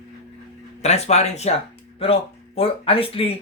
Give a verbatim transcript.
transparent siya. Pero for honestly,